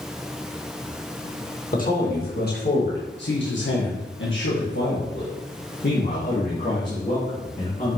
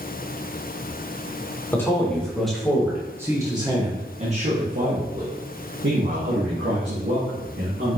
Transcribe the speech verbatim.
A tall youth rushed forward, seized his hand, and shook it violently, meanwhile uttering cries of welcome in